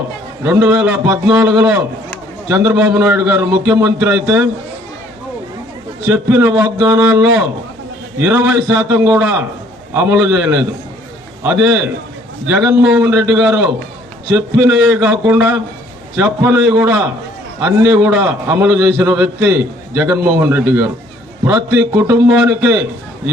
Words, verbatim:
రెండు వేల పద్నాలుగులో చంద్రబాబు నాయుడు గారు ముఖ్యమంత్రి అయితే చెప్పిన వాగ్దానాల్లో ఇరవై శాతం కూడా అమలు చేయలేదు. అదే జగన్మోహన్ రెడ్డి గారు చెప్పినవి కాకుండా చెప్పనివి కూడా అన్నీ కూడా అమలు చేసిన వ్యక్తి జగన్మోహన్ రెడ్డి గారు. ప్రతి కుటుంబానికి